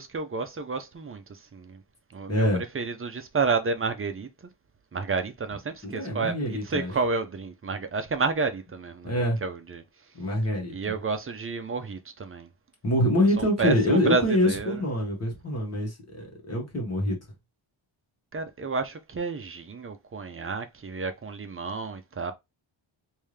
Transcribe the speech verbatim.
que eu gosto, eu gosto muito, assim. O meu É, preferido disparado é Marguerita. Margarita, né? Eu sempre esqueço é qual é a pizza e Marguerita, qual é o drink. Marga- Acho que é Margarita mesmo, né? é, Que é o de... E eu Margarita. gosto de Mojito também. Mor- Eu sou Morrito é um o quê? péssimo Eu, eu conheço por brasileiro. nome, eu conheço por nome, mas é, é o que, morrito? Cara, eu acho que é gin ou conhaque, é com limão e tal.